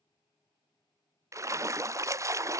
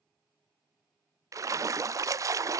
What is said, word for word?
(no speech)